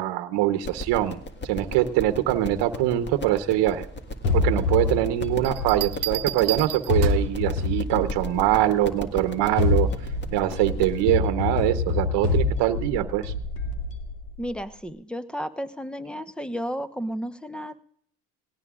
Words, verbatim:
movilización. Tienes que tener tu camioneta a punto para ese viaje, porque no puede tener ninguna falla. Tú sabes que para allá no se puede ir así, caucho malo, motor malo, aceite viejo, nada de eso. O sea, todo tiene que estar al día, pues. Mira, sí, yo estaba pensando en eso y yo, como no sé nada